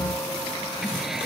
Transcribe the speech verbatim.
(no speech)